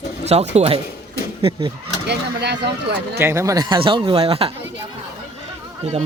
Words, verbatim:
สองถ้วยแกงธรรมดาสองถ้วยแกงธรรมดาสองถ้วยวะ